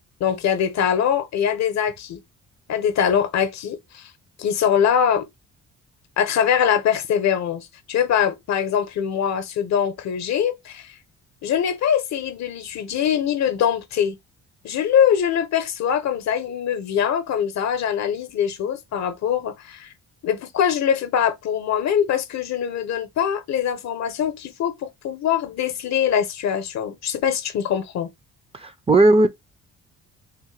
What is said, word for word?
Donc, il y a des talents et il y a des acquis. Il y a des talents acquis qui sont là à travers la persévérance. Tu vois, par, par exemple, moi, ce don que j'ai, je n'ai pas essayé de l'étudier ni le dompter. Je le, je le perçois comme ça, il me vient comme ça, j'analyse les choses par rapport. Mais pourquoi je ne le fais pas pour moi-même? Parce que je ne me donne pas les informations qu'il faut pour pouvoir déceler la situation. Je ne sais pas si tu me comprends. Oui, oui,